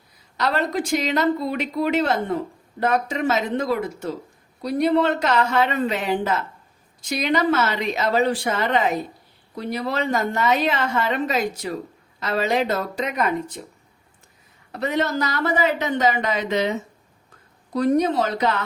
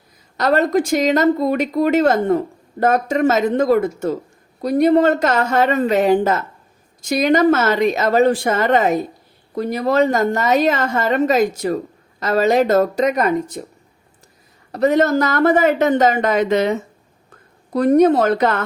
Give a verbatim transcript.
അവൾക്കു ക്ഷീണം കൂടിക്കൂടി വന്നു. ഡോക്ടർ മരുന്ന് കൊടുത്തു. കുഞ്ഞുമോൾക്ക് ആഹാരം വേണ്ട. ക്ഷീണം മാറി അവൾ ഉഷാറായി. കുഞ്ഞുമോൾ നന്നായി ആഹാരം കഴിച്ചു. അവളെ ഡോക്ടറെ കാണിച്ചു. അപ്പൊ ഇതിൽ ഒന്നാമതായിട്ട് എന്താ ഉണ്ടായത്? കുഞ്ഞുമോൾക്ക്